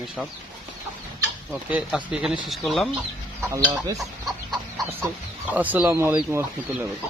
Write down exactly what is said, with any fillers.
সব ওকে, আজকে এখানে শেষ করলাম। আল্লাহ হাফেজ। আসসালামু আলাইকুম ওয়া রাহমাতুল্লাহি ওয়া বারাকাতুহু।